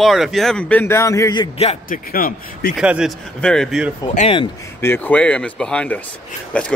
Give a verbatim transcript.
Florida. If you haven't been down here, you got to come because it's very beautiful and the aquarium is behind us. Let's go.